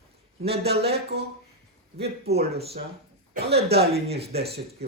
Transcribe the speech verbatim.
недалеко від полюса, але далі, ніж десять кілометрів.